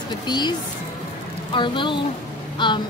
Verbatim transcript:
But these are little um,